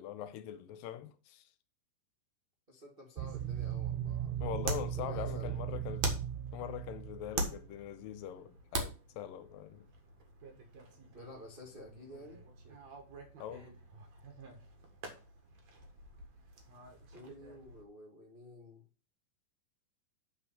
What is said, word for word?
اللي هو الوحيد اللي فاهم. بس انت مصعب الدنيا قوي والله. والله ما مصعب يا عم، كان مرة كان مرة كان جدال كانت لذيذة وحاجات سهلة والله يعني. بيلعب أساسي أكيد يعني؟ أه ومين